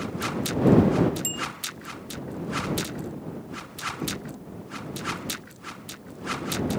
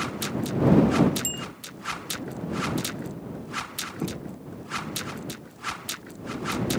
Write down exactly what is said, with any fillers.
(no speech)